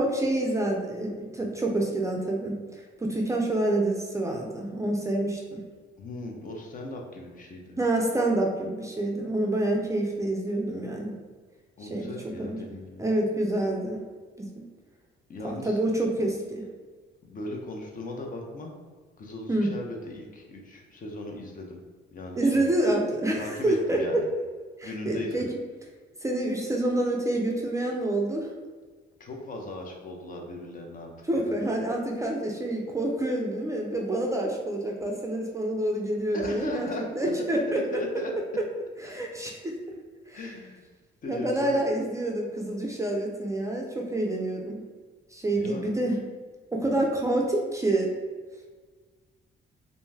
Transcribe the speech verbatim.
Şeyi izlerdim, çok eskiden tabii. Bu Türkan Şoray'la dizisi vardı. Onu sevmiştim. Hmm, o stand-up gibi bir şeydi. Ha, stand-up gibi bir şeydi. Onu bayağı keyifle izliyordum yani. O şeydi, çok önemli. Evet, güzeldi. Yalnız, tabii o çok eski. Böyle konuştuğuma da bakma. Kızılcık Şerbeti ilk üç sezonu izledim. Yani İzledin mi? Takip ettim yani. Gününde izledim. Peki, seni üç sezondan öteye götürmeyen ne oldu? Çok fazla aşık oldular birbirlerine artık. Çok yani. Hani artık her şey korkuyorum değil mi? Ve bana da aşık olacaklar. Senarist bana doğru geliyor diye. Ya ben hala izliyordum Kızılcık Şerbeti'ni ya. Çok eğleniyordum. Şey değil, bir de o kadar kaotik ki